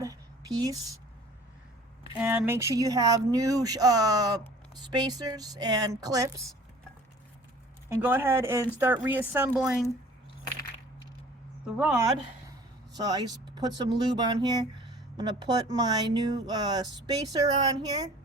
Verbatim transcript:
piece. And make sure you have new uh, spacers and clips. And go ahead and start reassembling the rod. So I just put some lube on here. I'm going to put my new uh, spacer on here.